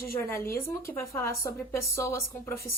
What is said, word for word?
de jornalismo, que vai falar sobre pessoas com profissões